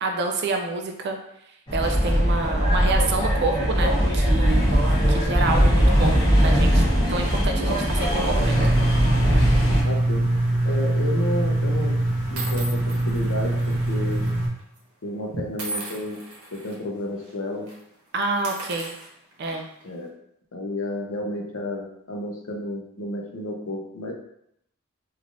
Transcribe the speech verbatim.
A dança e a música, elas têm uma uma reação no corpo, né, que que gera algo muito bom na gente. Então é importante a gente estar sempre em movimento. Ok. É, eu não eu não tenho a possibilidade, porque uma perna minha eu eu tenho problemas com ela. Ah, ok. É. É. Aí a realmente a a música não não mexe no meu corpo, mas